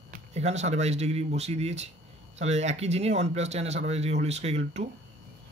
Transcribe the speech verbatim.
এখানে সাড়ে বাইশ ডিগ্রি বসিয়ে দিয়েছি, তাহলে একই জিনিস ওয়ান প্লাস টেন এর সাড়ে বাইশ degree whole square equal to